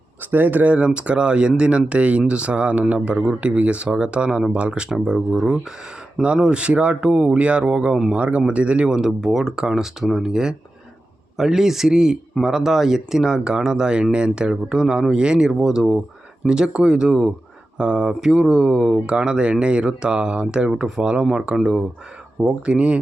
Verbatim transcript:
ಸ್ನೇಹಿತರೆ ನಮಸ್ಕಾರ. ಎಂದಿನಂತೆ ಇಂದು ಸಹ ನನ್ನ ಬರಗೂರು ಟಿವಿಗೆ ಸ್ವಾಗತ. ನಾನು ಬಾಲಕೃಷ್ಣ ಬರಗೂರು. ನಾನು ಶಿರಾ ಟು ಹುಳಿಯಾರು ಹೋಗೋ ಮಾರ್ಗ ಮಧ್ಯದಲ್ಲಿ ಒಂದು ಬೋರ್ಡ್ ಕಾಣಿಸ್ತು ನನಗೆ. ಹಳ್ಳಿ ಸಿರಿ ಮರದ ಎತ್ತಿನ ಗಾಣದ ಎಣ್ಣೆ ಅಂತ ಹೇಳ್ಬಿಟ್ಟು. ನಾನು ಏನಿರ್ಬೋದು, ನಿಜಕ್ಕೂ ಇದು ಪ್ಯೂರು ಗಾಣದ ಎಣ್ಣೆ ಇರುತ್ತಾ ಅಂತ ಹೇಳ್ಬಿಟ್ಟು ಫಾಲೋ ಮಾಡ್ಕೊಂಡು ಹೋಗ್ತೀನಿ.